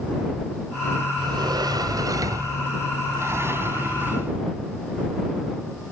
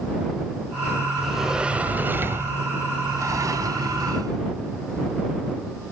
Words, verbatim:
(no speech)